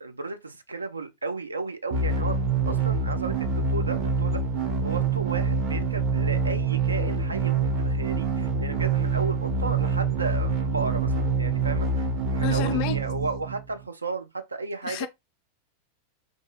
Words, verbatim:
البروجكت سكيلابل قوي قوي قوي، يعني هو اصلا انا عايز اقول لك الدكتور ده الدكتور ده هو دكتور واحد بيركب لاي كائن حي متخيلي، يعني بجد من اول نقطه لحد بقره مثلا، يعني فاهم؟ انا اللي هو فاهماك. يعني وحتى الحصان حتى اي حاجه